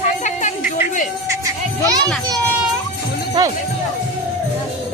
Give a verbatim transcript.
জ্বলবে, জ্বলবে না।